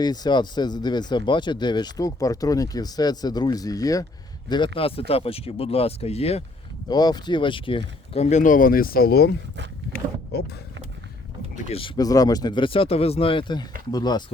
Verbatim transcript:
п'ятдесят, все дивиться, бачить, дев'ять штук, парктроніки, все це, друзі, є. дев'ятнадцять тапочки, будь ласка, є. У автівочки комбінований салон. Оп. Такі ж безрамочні дверцята, ви знаєте. Будь ласка.